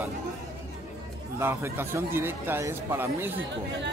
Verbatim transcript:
La afectación directa es para México.